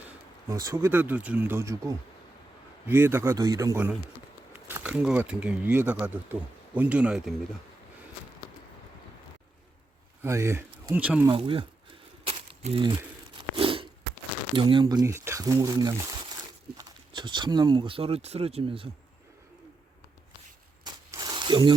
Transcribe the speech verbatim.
어, 속에다도 좀 넣어주고, 위에다가도 이런 거는 큰 거 같은 경우 위에다가도 또 얹어놔야 됩니다. 아, 예, 홍천마고요. 이 영양분이 자동으로 그냥 저 참나무가 썰어, 쓰러지면서 영양